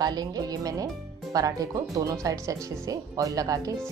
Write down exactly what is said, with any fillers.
डालेंगे। तो ये मैंने पराठे को दोनों साइड से अच्छे से ऑयल लगा के